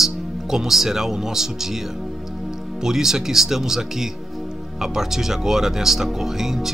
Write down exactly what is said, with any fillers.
como será o nosso dia. Por isso é que estamos aqui, a partir de agora, nesta corrente